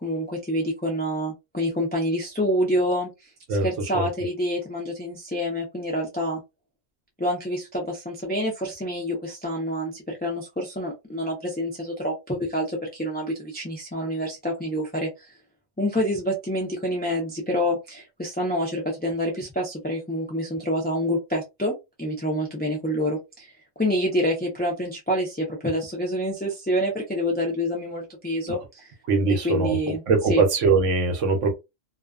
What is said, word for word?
comunque ti vedi con con i compagni di studio, Certo, scherzate, certo. ridete, mangiate insieme, quindi in realtà l'ho anche vissuta abbastanza bene, forse meglio quest'anno anzi, perché l'anno scorso no non ho presenziato troppo, più che altro perché io non abito vicinissimo all'università, quindi devo fare un po' di sbattimenti con i mezzi, però quest'anno ho cercato di andare più spesso perché comunque mi son trovata un gruppetto e mi trovo molto bene con loro. Quindi io direi che il problema principale sia proprio adesso che sono in sessione, perché devo dare due esami molto peso Quindi e sono quindi sì. preoccupazioni sono pro